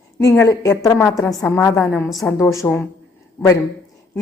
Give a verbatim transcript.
നിങ്ങളിൽ എത്രമാത്രം സമാധാനവും സന്തോഷവും വരും.